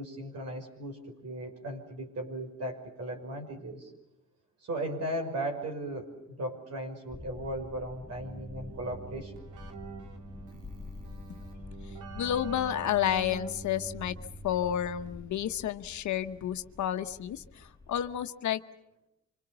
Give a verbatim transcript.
synchronized moves to create unpredictable tactical advantages. So entire battle doctrines would evolve around timing and collaboration. Global alliances might form based on shared boost policies, almost like